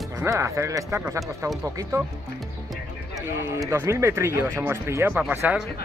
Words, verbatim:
Pues nada, hacer el start nos ha costado un poquito y dos mil metrillos hemos pillado para pasar